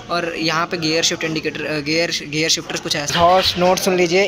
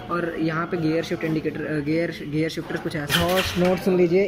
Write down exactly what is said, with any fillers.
और यहाँ पे gear shift indicator gear gear shifters कुछ ऐसा। और नोट सुन लीजिए,